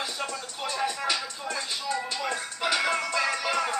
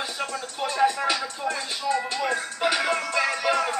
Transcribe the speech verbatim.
Up on the course, I stand on the court, we showing remorse.